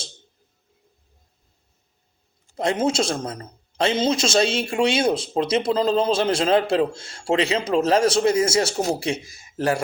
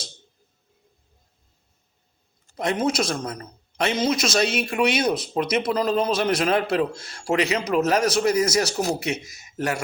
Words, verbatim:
Hay muchos, hermano. Hay muchos ahí incluidos. Por tiempo no los vamos a mencionar, pero, por ejemplo, la desobediencia es como que la